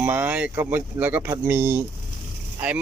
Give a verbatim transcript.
ไม้ก็แล้วก็ผัดหมี่